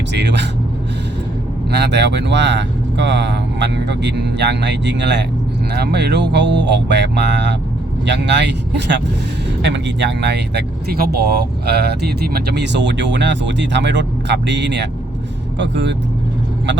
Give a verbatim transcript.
ซีหรือเปล่านะแต่เอาเป็นว่าก็มันก็กินยางในจริงนั่นแหละนะไม่รู้เขาออกแบบมายังไงนะครับให้มันกินยางในแต่ที่เขาบอกเอ่อที่ที่มันจะมีสูตรอยู่นะสูตรที่ทำให้รถขับดีเนี่ยก็คือมัน